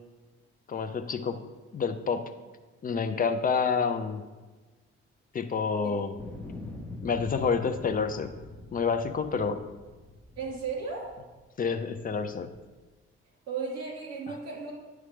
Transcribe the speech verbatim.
como este chico del pop. Me encanta, um, tipo, mi artista favorita es Taylor Swift. Muy básico, pero ¿En serio? sí, es, es Taylor Swift. Oye, nunca, nunca